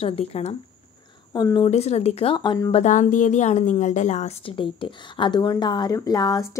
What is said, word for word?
ശ്രദ്ധിക്കണം. ഒന്നുകൂടി ശ്രദ്ധിക്കുക, ഒൻപതാം തീയതിയാണ് നിങ്ങളുടെ ലാസ്റ്റ് ഡേറ്റ്. അതുകൊണ്ട് ആരും ലാസ്റ്റ്